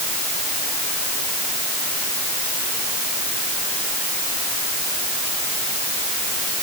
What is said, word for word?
(no speech)